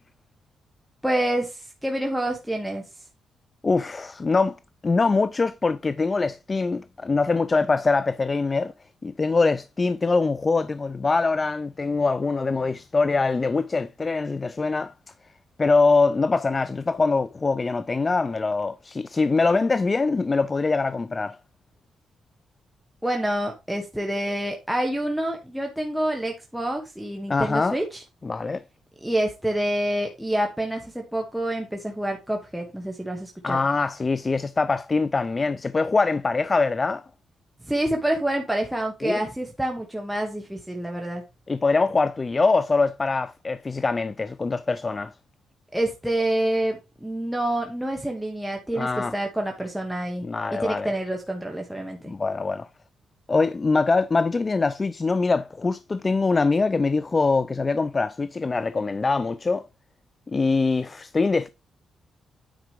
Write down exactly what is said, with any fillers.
Pues, ¿qué videojuegos tienes? Uf, no, no muchos porque tengo el Steam. No hace mucho me pasé a la P C Gamer y tengo el Steam, tengo algún juego, tengo el Valorant, tengo alguno de modo historia, el de Witcher tres, no sé si te suena. Pero no pasa nada, si tú estás jugando un juego que yo no tenga, me lo, si, si me lo vendes bien, me lo podría llegar a comprar. Bueno, este de... Hay uno, yo tengo el Xbox y Nintendo Ajá, Switch. vale. Y este de... Y apenas hace poco empecé a jugar Cuphead, no sé si lo has escuchado. Ah, sí, sí, ese está para Steam también. Se puede jugar en pareja, ¿verdad? Sí, se puede jugar en pareja, aunque Sí. así está mucho más difícil, la verdad. ¿Y podríamos jugar tú y yo o solo es para eh, físicamente, con dos personas? Este... No, no es en línea, tienes que Ah, estar con la persona ahí. Y vale, tiene que vale. tener los controles, obviamente. Bueno, bueno. Oye, me, acabas- me has dicho que tienes la Switch, ¿no? Mira, justo tengo una amiga que me dijo que se había comprado la Switch y que me la recomendaba mucho. Y uf, estoy indeciso.